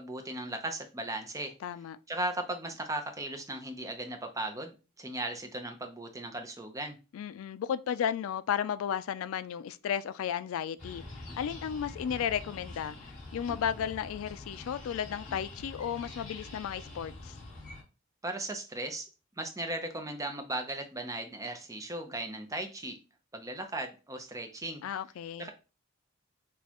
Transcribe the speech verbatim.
buti ng lakas at balanse. Tama. Tsaka kapag mas nakakakilos ng hindi agad napapagod, senyales ito ng pagbuti ng kalusugan. Mm. Bukod pa diyan 'no, para mabawasan naman yung stress o kaya anxiety, alin ang mas inirerekomenda? Yung mabagal na ehersisyo tulad ng tai chi o mas mabilis na mga sports? Para sa stress, mas nire-rekomenda ang mabagal at banayad na ehersisyo gaya ng tai chi, paglalakad o stretching. Ah, okey.